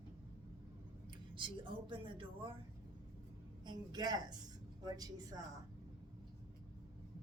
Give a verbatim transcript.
She opened the door, and guess what she saw?